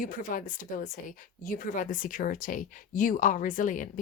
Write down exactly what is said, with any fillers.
You provide the stability, you provide the security, you are resilient